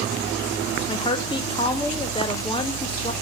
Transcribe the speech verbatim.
My heart beat calmly as that of one who struck